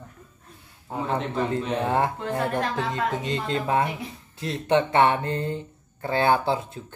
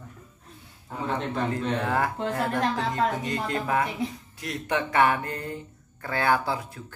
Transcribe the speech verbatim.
Alhamdulillah ada pengi-pengi ki mang ditekani kreator juga.